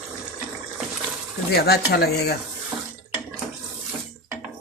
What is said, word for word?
ज़्यादा अच्छा लगेगा।